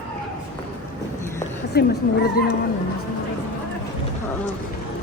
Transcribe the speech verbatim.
Kasi mas mura din ang ano. Mas mura din. Oo.